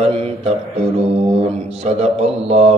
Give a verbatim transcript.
تقتلون صدق الله